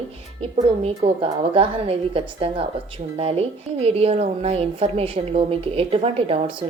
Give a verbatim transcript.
ఇప్పుడు మీకు ఒక అవగాహన అనేది ఖచ్చితంగా వచ్చి ఉండాలి. ఈ వీడియోలో ఉన్న ఇన్ఫర్మేషన్లో మీకు ఎటువంటి డౌట్స్